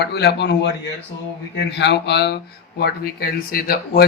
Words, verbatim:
what will happen over here? So we can have a what we can say the